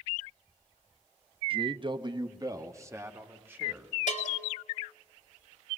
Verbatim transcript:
J W Bell sat on a chair.